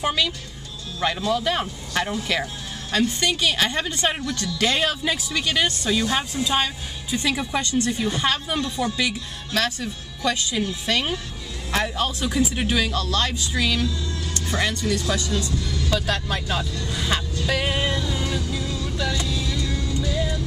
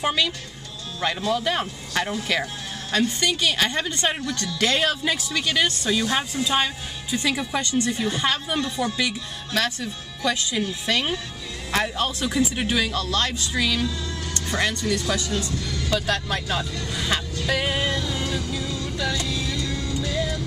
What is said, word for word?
for me, write them all down. I don't care. I'm thinking, I haven't decided which day of next week it is, so you have some time to think of questions if you have them before big, massive question thing. I also consider doing a live stream for answering these questions, but that might not happen.